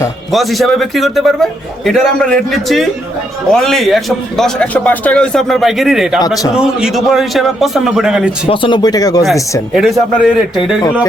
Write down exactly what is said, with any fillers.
গজ হিসাবে বিক্রি করতে পারবে। এটার আমরা রেট নিচ্ছি অনলি একশো দশ একশো পাঁচ টাকা হচ্ছে আপনার পাইকারি রেট। আমরা শুধু ঈদ উপহার হিসেবে পঁচানব্বই টাকা নিচ্ছি। পঁচানব্বই টাকা গজ দিচ্ছেন, এটা হচ্ছে আপনার এই রেটটা। এটা হলো